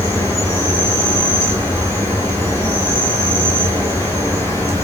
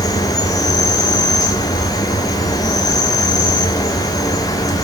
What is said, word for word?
(no speech)